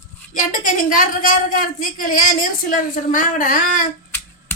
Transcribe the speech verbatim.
ಎಡ್ಡಕ್ಕೆ ಹಿಂಗೆ ಗಾರ ಗಾರ ಗಾರ ತಿಕ್ಕಲಿ ನೀರು Silva sir ಮಾವಡ